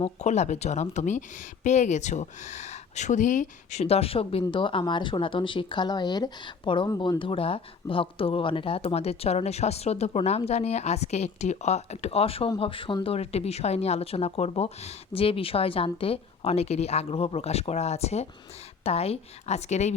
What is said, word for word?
মোক্ষ লাভের জনম তুমি পেয়ে গেছো। শুধু দর্শকবৃন্দ, আমার সনাতন শিক্ষালয়ের পরম বন্ধুরা, ভক্তগণেরা, তোমাদের চরণে সশ্রদ্ধ প্রণাম জানিয়ে আজকে একটি একটি অসম্ভব সুন্দর একটি বিষয় নিয়ে আলোচনা করব, যে বিষয় জানতে অনেকেরই আগ্রহ প্রকাশ করা আছে। তাই আজকের এই